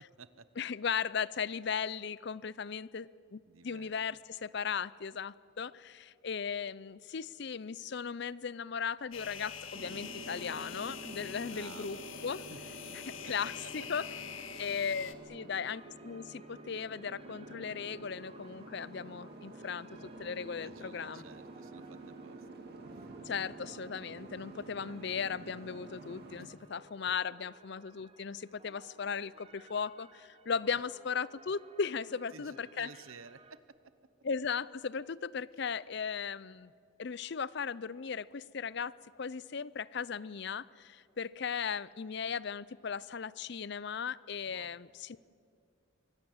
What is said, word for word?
Guarda, c'è livelli completamente di universi Diversi. separati, esatto. Ehm, sì, sì, mi sono mezza innamorata di un ragazzo, ovviamente italiano, del del Ah, gruppo, classico. Ehm, sì dai, anche se non si poteva ed era contro le regole, noi comunque abbiamo infranto tutte le regole eh del certo, programma. certo, sono fatte apposta. Certo, assolutamente. Non potevam bere, abbiam bevuto tutti, non si poteva fumare, abbiam fumato tutti, non si poteva sforare il coprifuoco, lo abbiamo sforato tutti e Tutti soprattutto gi tutte perché le sere. esatto, soprattutto perché, ehm, riuscivo a fare a dormire questi ragazzi quasi sempre a casa mia, perché i miei avevano tipo la sala cinema, ehm, si